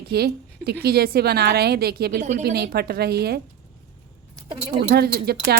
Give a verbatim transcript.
देखिए टिक्की जैसे बना रहे हैं, देखिए बिल्कुल भी नहीं फट रही है। उधर जब चार